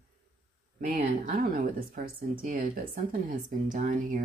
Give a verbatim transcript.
Man, I don't know what this person did, but something has been done here.